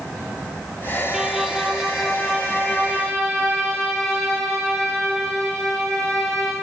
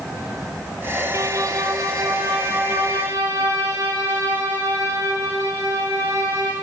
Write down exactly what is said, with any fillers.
(no speech)